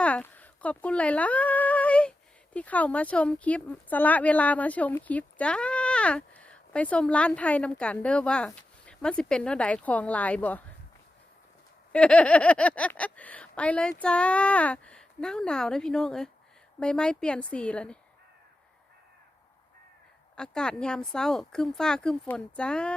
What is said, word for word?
ขอบคุณหลายๆที่เข้ามาชมคลิปสละเวลามาชมคลิปจ้าไปชมร้านไทยนำกันเด้อว่ามันสิเป็นเท่าใดของลายบ่ ไปเลยจ้าหนาวหนาวเลยพี่น้องเอ้ยใบไม้เปลี่ยนสีแล้วนี่อากาศยามเช้าครึ้มฟ้าครึ้มฝนจ้า